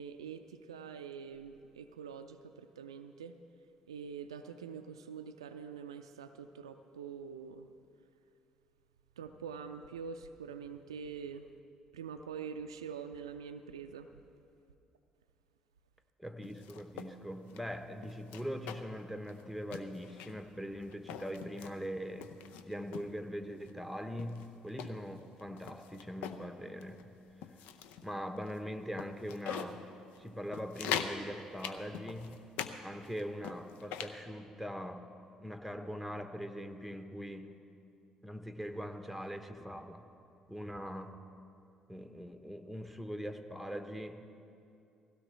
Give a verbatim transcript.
etica e ecologica prettamente, e dato che il mio consumo di carne non è mai stato troppo, troppo ampio, sicuramente prima o poi riuscirò nella mia impresa. Capisco, capisco. Beh, di sicuro ci sono alternative validissime, per esempio citavi prima le, gli hamburger vegetali, quelli sono fantastici a mio parere, ma banalmente anche una, si parlava prima degli asparagi, anche una pasta asciutta, una carbonara per esempio, in cui anziché il guanciale si fa una, un, un, un sugo di asparagi,